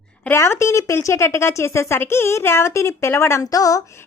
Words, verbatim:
రేవతిని పిలిచేటట్టుగా చేసేసరికి రేవతిని పిలవడంతో